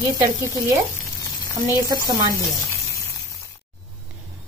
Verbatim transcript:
ये तड़के के लिए हमने ये सब सामान लिया है।